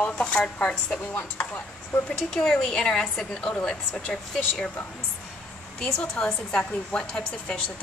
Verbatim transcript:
all of the hard parts that we want to collect. We're particularly interested in otoliths, which are fish ear bones. These will tell us exactly what types of fish that